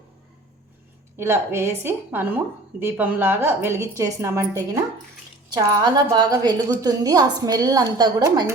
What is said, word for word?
ఇలా వేసి మనము దీపంలాగా వెలిగించేసినామంటే గిన చాలా బాగా వెలుగుతుంది. ఆ స్మెల్ అంతా కూడా మంచి